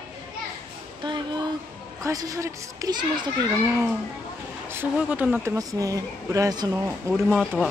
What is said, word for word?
だいぶ改装されてすっきりしましたけれども、すごいことになってますね、浦安のウォルマートは。